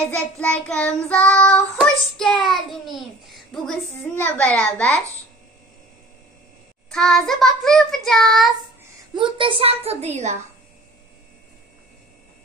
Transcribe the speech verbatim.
Lezzetler kanalımıza hoş geldiniz. Bugün sizinle beraber taze bakla yapacağız. Muhteşem tadıyla.